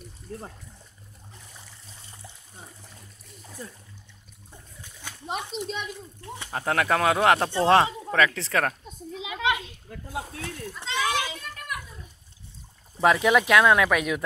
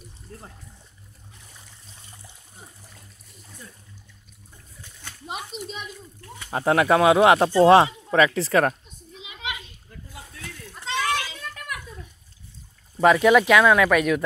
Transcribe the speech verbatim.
别管。आता नका मारू, आता पोहा प्रॅक्टिस करा. बारक्याला कॅन आणायला पाहिजे होता.